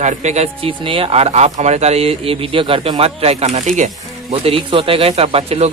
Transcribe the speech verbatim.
घर पे गैस चीज नहीं है, और आप हमारे तरह ये, ये वीडियो घर पे मत ट्राई करना, ठीक है। बहुत रिस्क होता है गैस, और बच्चे लोग